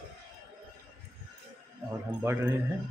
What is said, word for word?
और हम बढ़ रहे हैं।